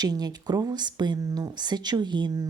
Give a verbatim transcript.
чинять кровоспинну, сечогінну,